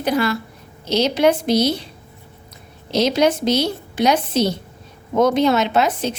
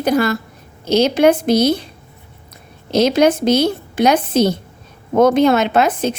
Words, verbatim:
इस तरह ए plus B ए plus B plus सी, वो भी हमारे पास सिक्स